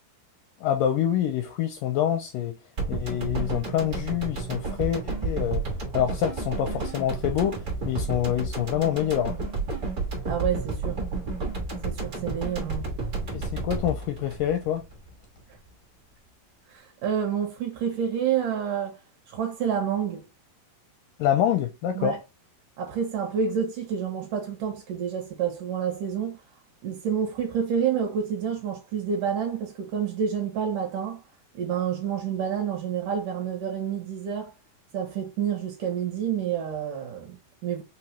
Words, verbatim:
Ah bah oui, oui, les fruits sont denses et, et ils ont plein de jus, ils sont frais. euh, alors certes, ils sont pas forcément très beaux, mais ils sont, ils sont vraiment meilleurs. Ah ouais, c'est sûr. C'est sûr que c'est meilleur, hein. Et c'est quoi ton fruit préféré, toi? Euh, mon fruit préféré, euh, je crois que c'est la mangue. La mangue? Ouais. D'accord. Après, c'est un peu exotique et j'en mange pas tout le temps parce que déjà, c'est pas souvent la saison. C'est mon fruit préféré, mais au quotidien, je mange plus des bananes parce que comme je déjeune pas le matin, et ben, je mange une banane en général vers neuf heures trente, dix heures. Ça me fait tenir jusqu'à midi, mais, euh, mais